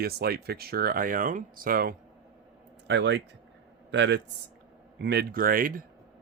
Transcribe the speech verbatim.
light fixture I own, so I like that it's mid-grade.